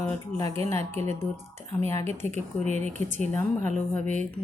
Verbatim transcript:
লাগে নারকেলের দুধ আমি আগে থেকে করে রেখেছিলাম ভালোভাবে